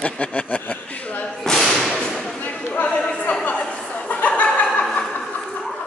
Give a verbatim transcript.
Love you.